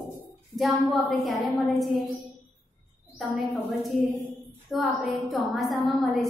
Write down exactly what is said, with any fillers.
જાંબુ આપણે ક્યારે મળે છે તમને ખબર છે? તો આપણે ચોમાસામાં મળે